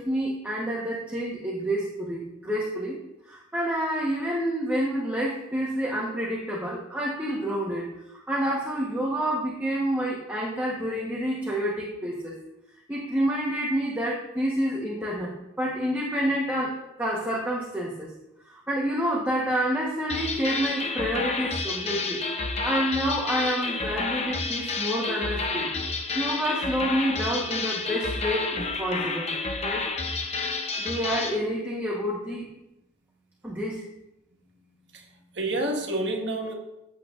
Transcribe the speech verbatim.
me handle the change gracefully, gracefully. And uh, even when life feels unpredictable, I feel grounded. And also, yoga became my anchor during the chaotic phases. It reminded me that peace is internal, but independent on uh, circumstances. And you know that uh, understanding changed my priorities completely. And now I am valuing the peace more than the speed. Yoga slowed me down in the best way if possible. Right? Do you have anything about the this? Yeah, slowing down